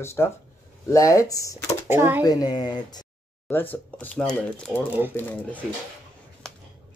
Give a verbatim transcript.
stuff. Let's Try. open it. Let's smell it or open it. Let's see.